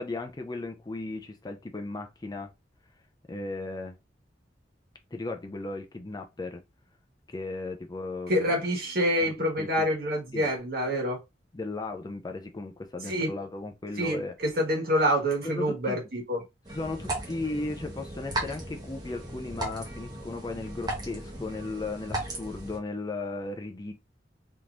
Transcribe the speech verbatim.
di anche quello in cui ci sta il tipo in macchina. Eh, ti ricordi quello, il kidnapper? Che tipo... Che rapisce il proprietario di un'azienda, vero? Dell'auto, mi pare, sì, comunque sta dentro sì, l'auto con quello. Sì, e... che sta dentro l'auto, dentro l'Uber, tipo. Sono tutti, cioè possono essere anche cupi alcuni, ma finiscono poi nel grottesco, nel, nell'assurdo, nel ridicolo.